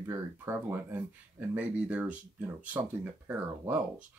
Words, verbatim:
very prevalent, and and maybe there's, you know, something that parallels